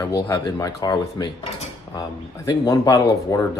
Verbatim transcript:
I will have in my car with me. Um, I think one bottle of water